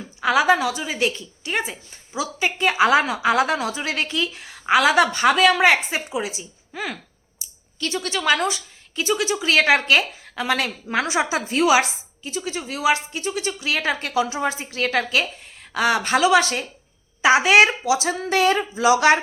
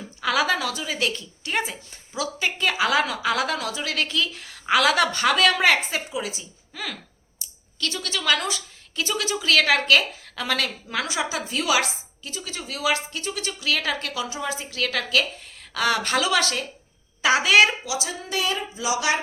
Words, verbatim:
আলাদা নজরে দেখি, ঠিক আছে? প্রত্যেককে আলাদা আলাদা নজরে দেখি, আলাদাভাবে আমরা অ্যাকসেপ্ট করেছি। হুম কিছু কিছু মানুষ কিছু কিছু ক্রিয়েটারকে, মানে মানুষ অর্থাৎ ভিউয়ার্স, কিছু কিছু ভিউয়ার্স কিছু কিছু ক্রিয়েটারকে, কন্ট্রোভার্সি ক্রিয়েটারকে ভালোবাসে, তাদের পছন্দের ব্লগার